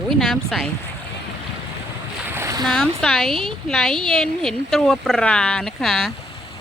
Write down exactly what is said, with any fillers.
อุ้ยน้ำใสน้ำใสไหลเย็นเห็นตัวปลานะคะ